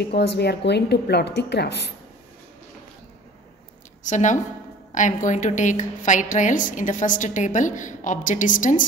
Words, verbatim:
because we are going to plot the graph. So now I am going to take five trials. In the first table, object distance